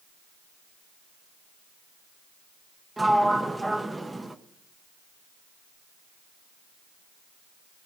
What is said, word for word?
(no speech)